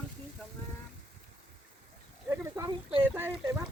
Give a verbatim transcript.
ที่สองงามเดี๋ยวจะไปซ่อมเปย์ใส่ไปวัด